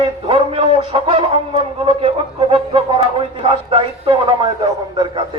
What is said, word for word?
ধর্মীয় সকল অঙ্গনগুলোকে ঐক্যবদ্ধ করা ঐতিহাসিক দায়িত্ব উলামায়ে দেওবন্দের কাছে।